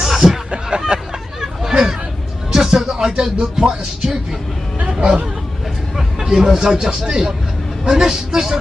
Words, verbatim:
Yeah, just so that I don't look quite as stupid, um, you know, as I just did. And this, this